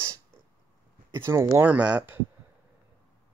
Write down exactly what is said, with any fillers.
it's an alarm app.